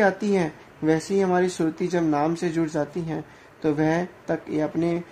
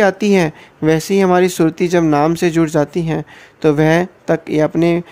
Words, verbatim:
आती हैं, वैसे ही हमारी सुरती जब नाम से जुड़ जाती हैं तो वह तक ये अपने